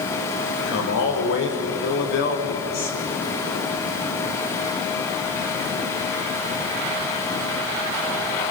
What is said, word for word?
Come all the way from Philadelphia.